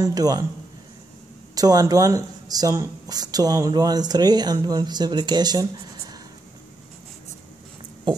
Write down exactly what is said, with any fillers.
and one. two and one, sum of two and one is three, and multiplication